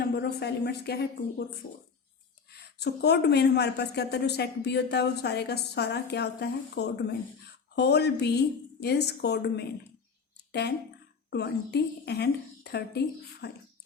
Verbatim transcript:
Number of elements क्या है, to और फोर। सो कोडोमेन हमारे पास क्या होता है, जो सेट बी होता है वो सारे का सारा क्या होता है, codomain. Whole B is codomain ten, twenty and thirty five.